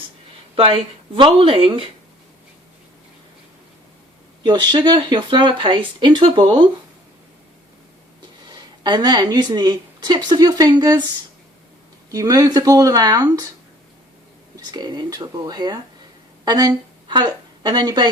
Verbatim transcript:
by rolling your sugar, your flour paste into a ball, and then using the tips of your fingers you move the ball around. I'm just getting into a ball here, and then how and then you base